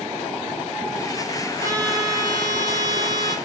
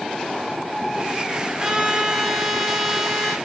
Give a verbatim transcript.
(no speech)